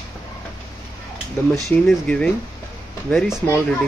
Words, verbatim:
The machine is giving very small reading.